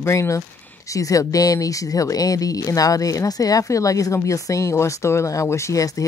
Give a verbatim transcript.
Sabrina. She's helped Danny. She's helped Andy and all that. And I said, I feel like it's going to be a scene or a storyline where she has to help